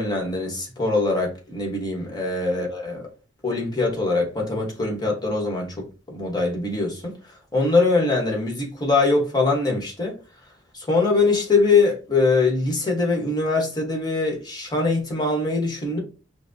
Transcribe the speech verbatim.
yönlendiniz spor olarak ne bileyim e, olimpiyat olarak matematik olimpiyatları o zaman çok modaydı biliyorsun. Onları yönlendirin. Müzik kulağı yok falan demişti. Sonra ben işte bir e, lisede ve üniversitede bir şan eğitimi almayı düşündüm.